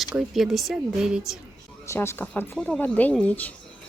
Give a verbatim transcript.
п'ятдесят дев'ять. Чашка фарфорова, день-ніч.